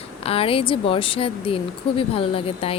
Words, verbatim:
আর এই যে বর্ষার দিন খুবই ভালো লাগে, তাই